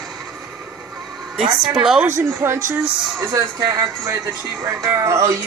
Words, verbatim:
Explosion punches. It says can't activate the cheat right now. Uh oh, you